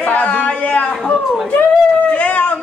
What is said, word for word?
Yeah, yeah. Yeah.